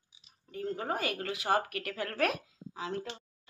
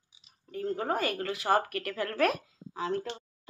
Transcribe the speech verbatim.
ডিমগুলো এগুলো সব কেটে ফেলবে। আমি তো